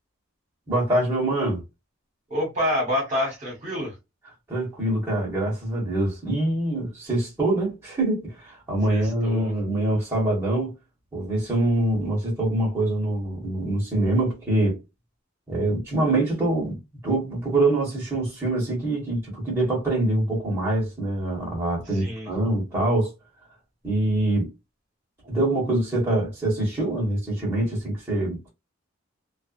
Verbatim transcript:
Boa tarde, meu mano. Opa, boa tarde, tranquilo? Tranquilo, cara, graças a Deus. E sextou, né? Amanhã, Sextou. amanhã é o sabadão. Vou ver se eu não, não assisto alguma coisa no, no, no cinema, porque é, ultimamente eu tô, tô procurando assistir uns filmes assim que, que, tipo, que dê pra aprender um pouco mais, né? A Sim. atenção e tal. E tem alguma coisa que você, tá, que você assistiu, mano, recentemente, assim, que você